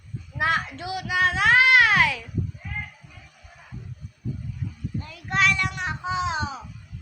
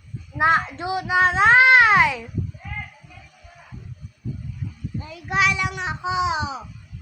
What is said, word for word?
ना June nanay. Naiga lang ako.